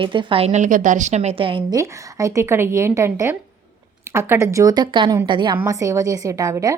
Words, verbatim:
అయితే ఫైనల్గా దర్శనం అయితే అయింది. అయితే ఇక్కడ ఏంటంటే అక్కడ జ్యోతక్క అని ఉంటుంది, అమ్మ సేవ చేసేట ఆవిడ.